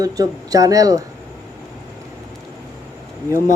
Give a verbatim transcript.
YouTube channel. Yung